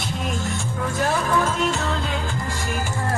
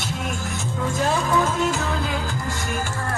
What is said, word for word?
প্রজাপতি দোলে খুশি